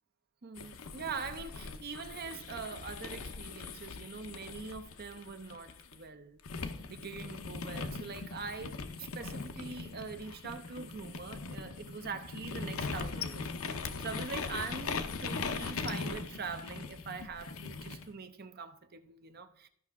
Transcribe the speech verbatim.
Hmm. Yeah, I mean, even his uh, other experiences, you know, many of them were not well. They didn't go well. So, like, I specifically uh, reached out to a groomer. Uh, it was actually the next town over. So I was like, I'm totally fine with traveling if I have to, just to make him comfortable, you know.